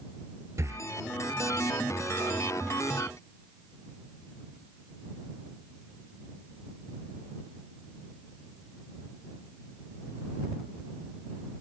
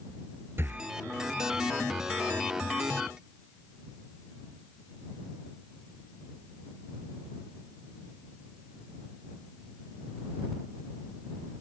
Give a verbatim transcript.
(no speech)